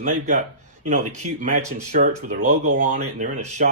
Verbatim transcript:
And they've got, you know, the cute matching shirts with their logo on it, and they're in a shop.